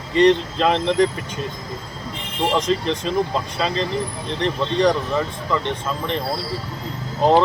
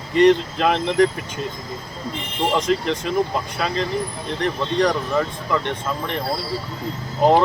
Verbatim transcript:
ਕਿ ਜਾਂ ਇਹਨਾਂ ਦੇ ਪਿੱਛੇ ਸੀਗੇ। ਸੋ ਅਸੀਂ ਕਿਸੇ ਨੂੰ ਬਖਸ਼ਾਂਗੇ ਨਹੀਂ। ਇਹਦੇ ਵਧੀਆ ਰਿਜ਼ਲਟਸ ਤੁਹਾਡੇ ਸਾਹਮਣੇ ਆਉਣਗੇ ਔਰ